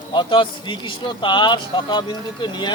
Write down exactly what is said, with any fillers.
অর্থাৎ শ্রীকৃষ্ণ তার সখাবিন্দুকে নিয়ে